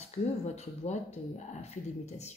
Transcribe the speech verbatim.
que votre boîte a fait des mutations.